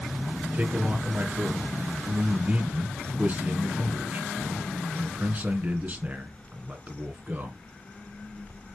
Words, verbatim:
take along my bow, and when you beat me, twist in your fingers. Prince undid the snare and let the wolf go.